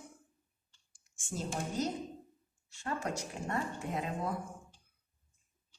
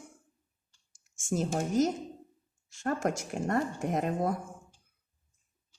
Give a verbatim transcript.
снігові шапочки на дерево.